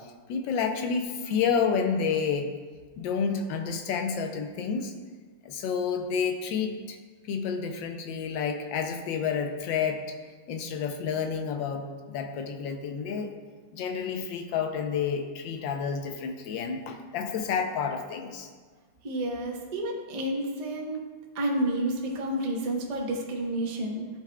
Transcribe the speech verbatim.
People actually fear when they don't understand certain things. So they treat people differently, like as if they were a threat instead of learning about that particular thing. They generally freak out and they treat others differently. And that's the sad part of things. Yes, even ancient and memes become reasons for discrimination.